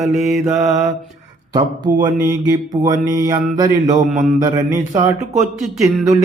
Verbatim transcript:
లేదా? తప్పు అని గిప్పు అని అందరిలో ముందరని సాటుకొచ్చి చిందులే